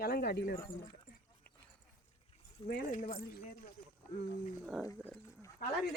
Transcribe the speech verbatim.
கிழங்கு அடியில் இருக்கும் மேலே இந்த மாதிரி கலர்